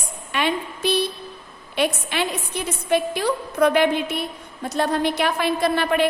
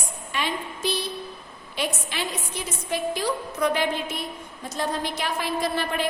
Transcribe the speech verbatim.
and P, x and इसकी respective probability, मतलब हमें क्या फाइंड करना पड़ेगा,